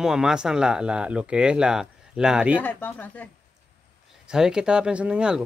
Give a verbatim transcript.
cómo amasan la, la, lo que es la, la harina. ¿Sabes qué estaba pensando en algo?